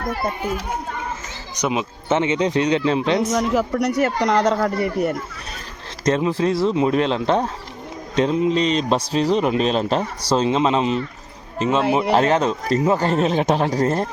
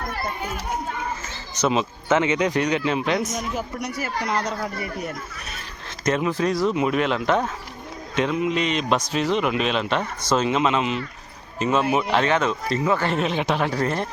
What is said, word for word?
So మొత్తానికి అయితే fee కట్టినాం ఫ్రెండ్స్. మనకి అప్పటి నుంచి చెప్తాను ఆధార్ కార్డు చేపియాలి. టర్మ్ ఫీజు మూడు వేలు అంట, టర్మ్లీ బస్ ఫీజు రెండు వేలు అంట. సో ఇంకా మనం ఇంకో అది కాదు ఇంకొక ఐదు వేలు కట్టాలంటే